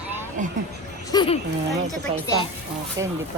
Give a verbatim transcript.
Ayan, ito pa isa. Okay, hindi pa.